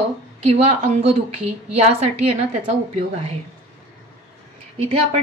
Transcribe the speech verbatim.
किंवा अंगदुखी यासाठी आहे ना त्याचा उपयोग आहे. इथे आपण